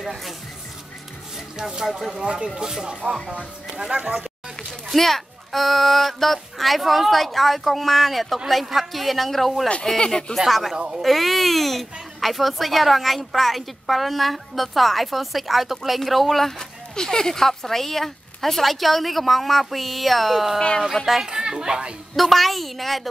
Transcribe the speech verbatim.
nè đợt iPhone sáu ai con ma nè tục lên pub chi năng ru là nè tôi sao vậy ý iPhone sáu ra rồi anh pra anh chụp pa na đợt sau iPhone sáu ai tục lên ru là khóc sấy á hay sao chơi đi còn mong mà vì ở đây Dubai Dubai này